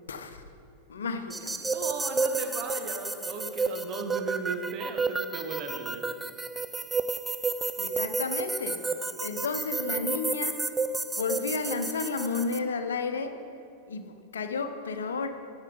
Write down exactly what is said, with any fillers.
Magia. ¡No, no te vayas! Aún quedan dos deseos de buena niña. Exactamente. Entonces la niña volvió a lanzar la moneda al aire y cayó, pero ahora